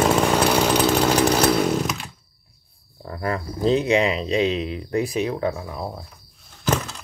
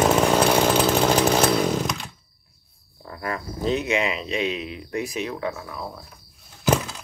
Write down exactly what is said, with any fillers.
ha, nhí ra dây tí xíu là nó nổ rồi.